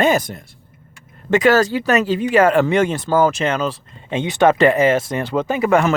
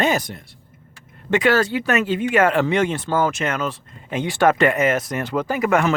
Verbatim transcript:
AdSense. Because you think if you got a million small channels and you stop their AdSense, well, think about how much